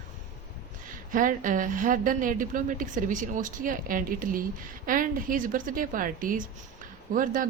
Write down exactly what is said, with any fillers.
had uh, had done a diplomatic service in Austria and Italy, and his birthday parties were the